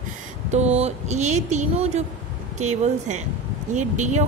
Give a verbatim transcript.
तो ये तीनों जो केबल्स हैं ये डी